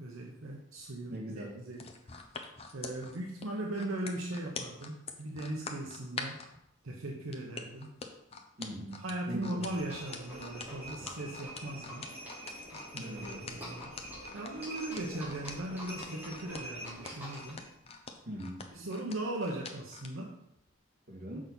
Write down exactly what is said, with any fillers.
Özellikle suyu ne güzel. Ee, büyük ihtimalle ben de öyle bir şey yapardım. Bir deniz kıyısında tefekkür ederdim. Hmm. Hayatı normal yaşardım. Fazla stres yapmazdım. Ee, yani öyle geçer yani. Ben de biraz tefekkür ederdim. Hmm. Bir sorum daha olacak aslında. Buyurun.